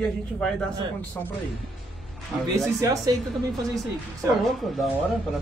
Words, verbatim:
e a gente vai dar essa é. condição pra ele. E ver se você aceita também fazer isso aí. Que que você Pô, louco, da hora, pra